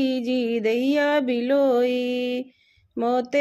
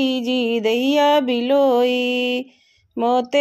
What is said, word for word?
जी दैया बिलोई मोते